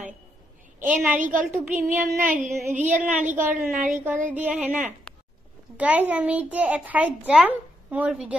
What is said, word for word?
এই নাৰিকলটো প্ৰিমিয়াম না ৰিয়েল নাৰিকল নাৰিকল দিয়া হে না গাইজ আমি এতিয়া এঠাইত যাম মোৰ ভিডিও